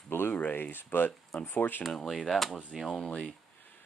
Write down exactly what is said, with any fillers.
Blu-rays, but unfortunately that was the only